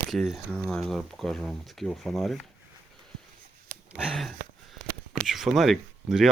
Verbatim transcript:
Такий, не знаю, зараз покажу вам такий фонарик. Короче, фонарик реально.